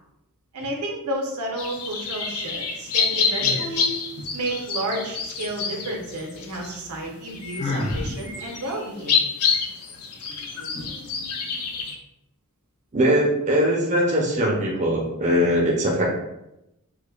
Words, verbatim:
And I think those subtle cultural shifts can eventually make large scale differences in how society views ambition and well being. It, it is not just young people. Uh, it's affect